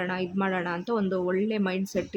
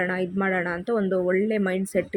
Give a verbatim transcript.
ಇದು ಮಾಡೋಣ ಅಂತ ಒಂದು ಒಳ್ಳೆ ಮೈಂಡ್ ಸೆಟ್